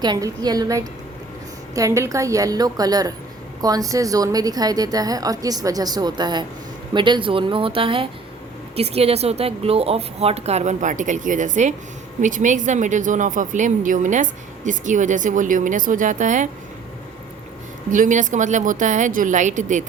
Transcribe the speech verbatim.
Candle की yellow light candle का yellow colour कौन से जोन में दिखाई देता है और किस वजह से होता है? मिडिल जोन में होता है। किसकी वजह से होता है? Glow of hot carbon particle की वजह से, which makes the middle zone of a flame luminous, जिसकी वजह से वो ल्यूमिनस हो जाता है। ल्यूमिनस का मतलब होता है जो लाइट देता